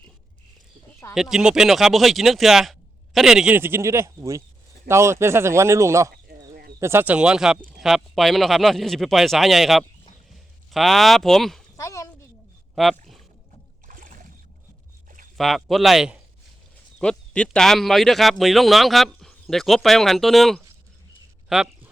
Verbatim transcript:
เฮ็ดกินบ่เป็นหรอกครับบ่เคยกินนักเทื่อก็เด็ดกินสิกินอยู่เด้อุ้ยเต่าเป็นสัตว์สงวนในลุงเนาะเป็นสัตว์สงวนครับครับปล่อยมันเนาะครับเนาะเดี๋ยวสิไปปล่อยสายใหญ่ครับครับผมสายใหญ่มันกินครับฝากกดไลค์กดติดตามมาอยู่ด้วยครับมือลงน้องครับได้กบไปของหันตัวนึงครับ